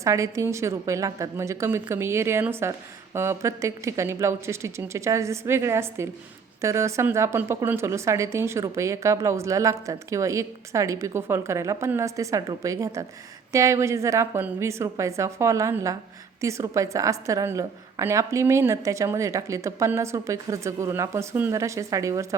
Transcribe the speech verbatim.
साडेतीनशे रुपये लागतात. म्हणजे कमीत कमी एरियानुसार प्रत्येक ठिकाणी ब्लाऊजचे स्टिचिंगचे चार्जेस वेगळे असतील. तर समजा आपण पकडून चालू साडेतीनशे रुपये एका ब्लाऊजला लागतात किंवा एक साडी पिको फॉल करायला पन्नास ते साठ रुपये घेतात. त्याऐवजी जर आपण वीस रुपयाचा फॉल आणला, तीस रुपयाचा अस्तर आणलं आणि आपली मेहनत त्याच्यामध्ये टाकली तर पन्नास रुपये खर्च करून आपण सुंदर असे साडीवरचा